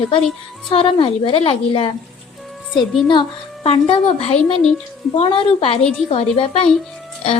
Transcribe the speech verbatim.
କରି ସର ମାରିବାରେ ଲାଗିଲା। ସେଦିନ ପାଣ୍ଡବ ଭାଇମାନେ ବଣରୁ ପାରିଧି କରିବା ପାଇଁ